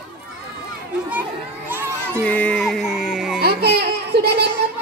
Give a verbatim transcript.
Yeay. Oke, sudah dapat.